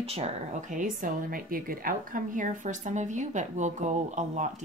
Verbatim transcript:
future. Okay, so there might be a good outcome here for some of you, but we'll go a lot deeper.